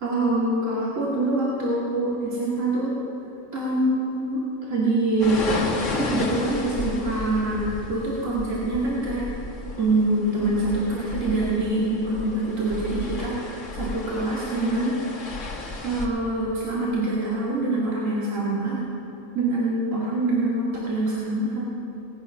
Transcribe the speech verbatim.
Mmm, kalau aku dulu waktu SMA tuh, mmm, lagi kan kebetulan SMA aku tuh konsepnya kan kayak, mmm, teman satu kelas tuh dijalin berlomba gitu. Jadi kita satu kelas dengan, eee, selama tiga tahun dengan orang yang sama, dengan orang dengan watak yang sama.